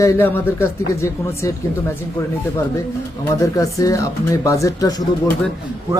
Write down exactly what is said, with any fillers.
চাইলে আমাদের কাছ থেকে যে কোনো সেট কিন্তু ম্যাচিং করে নিতে পারবে। আমাদের কাছে আপনি বাজেটটা শুধু বলবেন, পুরো